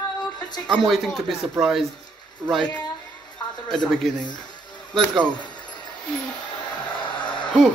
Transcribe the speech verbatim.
I'm waiting to be surprised right at the beginning. Let's go. Whew.